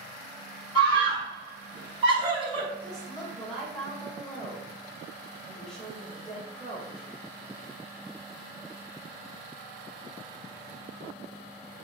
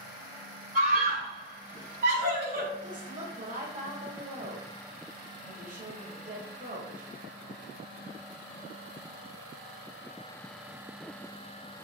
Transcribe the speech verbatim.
Just look what I found up below. I can show you a dead crow.